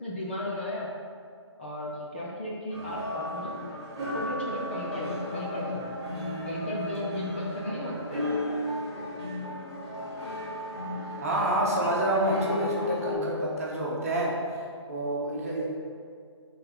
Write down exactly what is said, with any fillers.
से दिमाग लगाया और क्या किया कि आसपास में छोटे छोटे कंकड़ कंकड़ थे। कंकड़ जो बीच पत्थर नहीं होते। हाँ हाँ समझ रहा हूँ मैं, छोटे छोटे कंकड़ पत्थर जो होते हैं वो ये